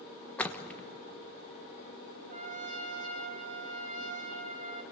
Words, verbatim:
(no speech)